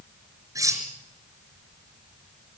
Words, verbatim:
(no speech)